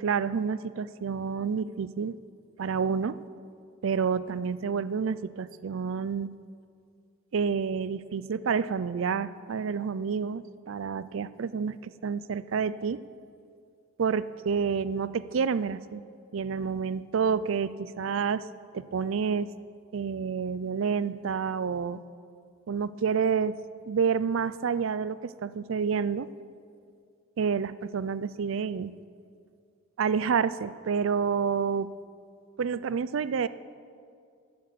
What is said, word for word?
Claro, es una situación difícil para uno, pero también se vuelve una situación eh, difícil para el familiar, para los amigos, para aquellas personas que están cerca de ti, porque no te quieren ver así. Y en el momento que quizás te pones eh, violenta o, o no quieres ver más allá de lo que está sucediendo, eh, las personas deciden alejarse. Pero bueno, también soy de